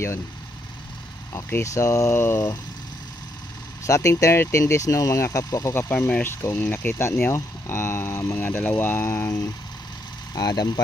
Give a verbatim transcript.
Yun. Okay, so sa ating thirteen days no mga kapwa ko ka-farmers, kung nakita niyo uh, mga dalawang uh, dampa